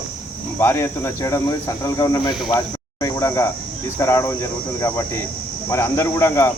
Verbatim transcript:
భారీ ఎత్తున చేయడం, సెంట్రల్ గవర్నమెంట్ వాజ్పేయి కూడా తీసుకురావడం జరుగుతుంది. కాబట్టి మరి అందరూ కూడా